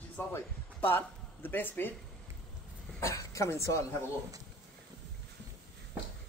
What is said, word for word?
It's lovely. But the best bit, come inside and have a look.